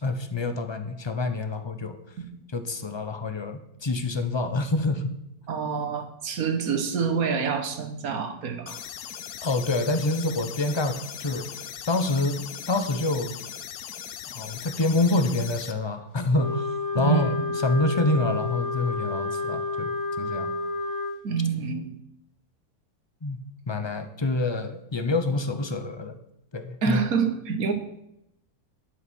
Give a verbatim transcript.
呃，没有到半年，小半年，然后就就辞了，然后就继续深造了。哦，辞职是为了要深造，对吧？哦，对，但其实是我边干，就是当时当时就，哦，在边工作就边在升了，然后什么都确定了，然后最后一天然后辞了，就就这样。嗯嗯，蛮难，就是也没有什么舍不舍得的，对。因为